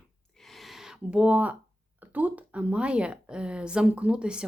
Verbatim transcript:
Бо тут має замкнутися